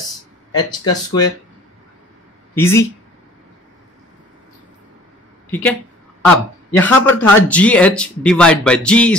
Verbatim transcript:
H का square, easy, ठीक है। अब यहां पर था जी एच डिवाइड बाय जी